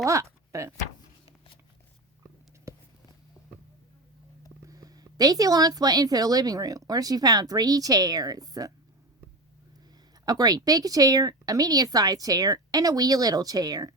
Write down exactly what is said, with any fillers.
up, but Daisy Lawrence went into the living room, where she found three chairs. A great big chair, a medium-sized chair, and a wee little chair.